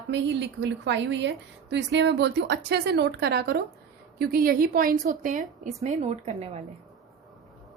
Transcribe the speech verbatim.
में ही लिख लिखवाई हुई है, तो इसलिए मैं बोलती हूँ अच्छे से नोट करा करो, क्योंकि यही पॉइंट्स होते हैं इसमें नोट करने वाले।